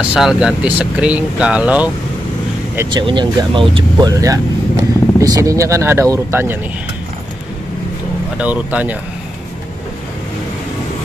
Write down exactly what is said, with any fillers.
asal ganti sekring kalau E C U nya nggak mau jebol ya. Di sininya kan ada urutannya nih, tuh, ada urutannya.